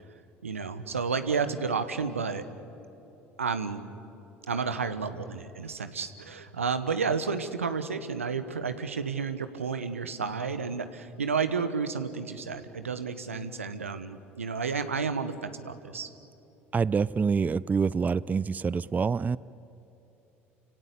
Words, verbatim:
you know? So, like, yeah, it's a good option, but I'm I'm at a higher level in it in a sense. Uh, but yeah, this was an interesting conversation. I, appre- I appreciated hearing your point and your side, and uh, you know, I do agree with some of the things you said. It does make sense, and um, you know, I am I am on the fence about this. I definitely agree with a lot of things you said as well, and